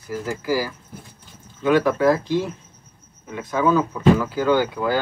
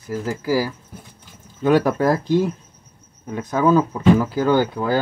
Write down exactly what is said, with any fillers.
Así es de que yo le tapé aquí el hexágono porque no quiero de que vaya